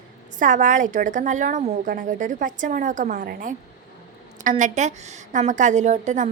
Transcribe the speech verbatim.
സവാള ഇട്ട് കൊടുക്കുക. നല്ലോണം മൂക്കണം കേട്ടോ, ഒരു പച്ചമണമൊക്കെ മാറണേ. എന്നിട്ട് നമുക്കതിലോട്ട് നമ്മൾ